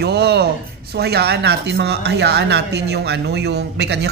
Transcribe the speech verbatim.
Yo, so hayaan natin mga hayaan natin yung ano yung may kanya